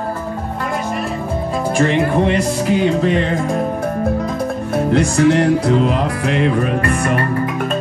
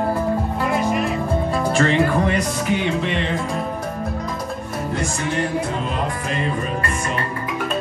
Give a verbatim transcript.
Drink whiskey and beer, listening to our favorite song.